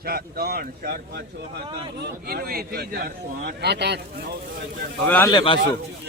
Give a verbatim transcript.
હવે હાલે પાછું